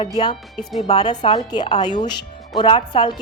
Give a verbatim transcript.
कर दिया। इसमें बारह साल के आयुष और आठ साल के